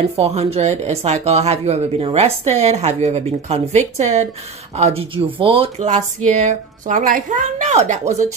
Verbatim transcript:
And four hundred is like, oh, have you ever been arrested? Have you ever been convicted? Uh, did you vote last year? So I'm like, hell no, that was a